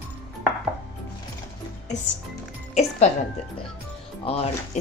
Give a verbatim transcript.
इस इस पर रख देते हैं और